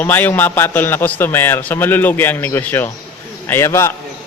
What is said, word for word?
Umayong mapatol na customer, so malulugi ang negosyo. Aya ba?